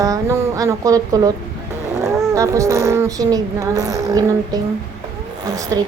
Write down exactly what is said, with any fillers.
Uh, nung ano, kulot-kulot. Tapos nung sinave na ano, ginunting. Straight.